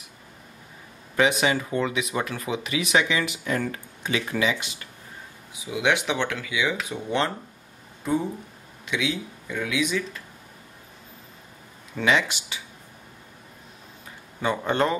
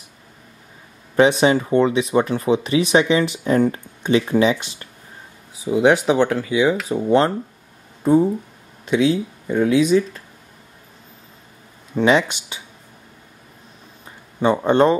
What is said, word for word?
Press and hold this button for three seconds and click next. So that's the button here. So one, two, three, release it. Next. Now allow